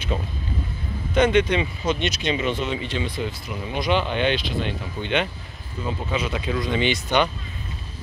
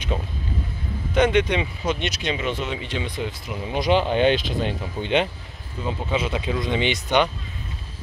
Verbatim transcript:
Tędy tym chodniczkiem brązowym idziemy sobie w stronę morza, a ja jeszcze zanim tam pójdę, tu Wam pokażę takie różne miejsca,